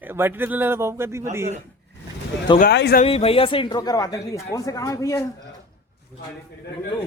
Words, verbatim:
बटने तो लगा पॉप करनी पड़ी है। तो गाइस अभी भैया से इंट्रो करवाते हैं। कौन से काम है भैया?